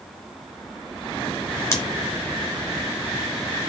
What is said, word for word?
(no speech)